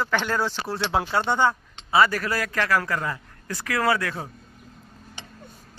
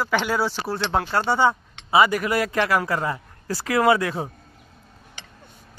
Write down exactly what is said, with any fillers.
तो पहले रोज स्कूल से बंक करता था, आज देख लो ये क्या काम कर रहा है, इसकी उम्र देखो।